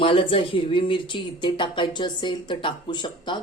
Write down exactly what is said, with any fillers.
मला जर हिरवी मिरची इथे टाकायची असेल तर टाकू शकता.